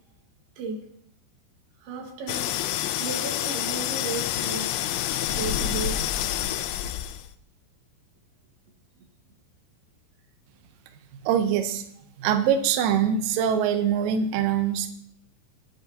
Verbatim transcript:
Think. Half time, look at the movie road trip, Oh, yes. Upbeat songs uh, while moving around